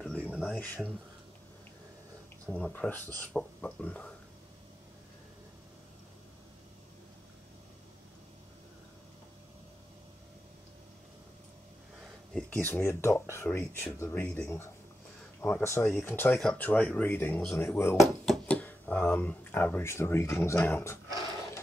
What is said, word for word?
illumination. So when I press the spot button, it gives me a dot for each of the readings. Like I say, you can take up to eight readings and it will um, average the readings out.